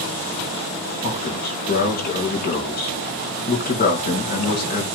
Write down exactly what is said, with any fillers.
Optimus browsed over the doors, looked about him, and was at